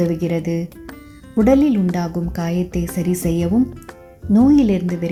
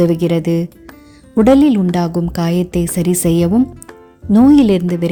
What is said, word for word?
உதவுகிறது. உடலில் உண்டாகும் காயத்தை சரி செய்யவும் நோயிலிருந்து